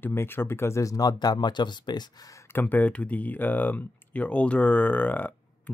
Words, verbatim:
to make sure, because there's not that much of a space compared to the um, your older uh,